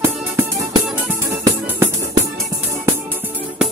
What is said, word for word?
(no speech)